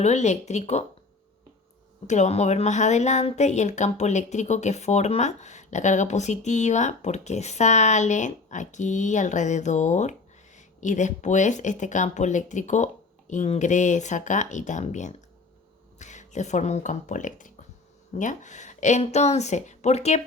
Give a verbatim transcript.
eléctrico, que lo vamos a ver más adelante, y el campo eléctrico que forma la carga positiva porque sale aquí alrededor y después este campo eléctrico ingresa acá y también se forma un campo eléctrico, ¿ya? Entonces, ¿por qué